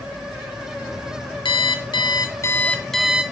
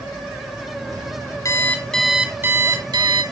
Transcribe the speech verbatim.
(no speech)